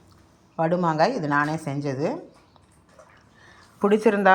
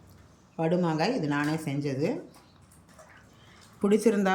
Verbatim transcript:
வடு மாங்காய் இது நானே செஞ்சது. பிடிச்சிருந்தா